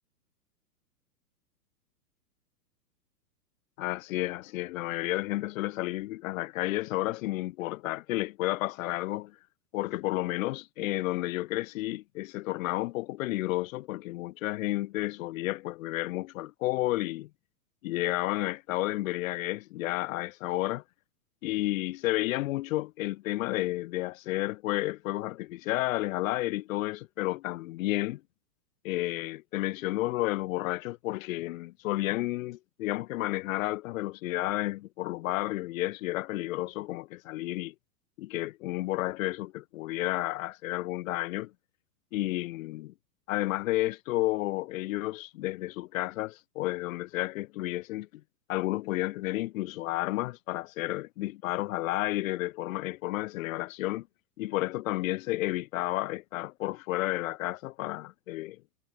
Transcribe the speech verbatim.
Así es, así es. La mayoría de gente suele salir a la calle a esa hora sin importar que les pueda pasar algo, porque por lo menos eh, donde yo crecí eh, se tornaba un poco peligroso porque mucha gente solía pues beber mucho alcohol y, y llegaban a estado de embriaguez ya a esa hora y se veía mucho el tema de, de hacer jue- fuegos artificiales al aire y todo eso, pero también eh, te menciono lo de los borrachos porque mm, solían, digamos que manejar a altas velocidades por los barrios y eso, y era peligroso como que salir y, y que un borracho de esos te pudiera hacer algún daño. Y mm, además de esto, ellos desde sus casas o desde donde sea que estuviesen, algunos podían tener incluso armas para hacer disparos al aire de forma, en forma de celebración. Y por esto también se evitaba estar por fuera de la casa para, eh,